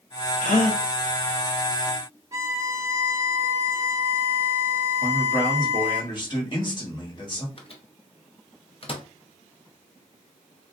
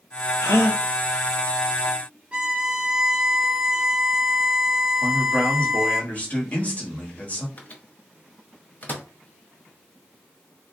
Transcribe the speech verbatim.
Farmer Brown's boy understood instantly that some...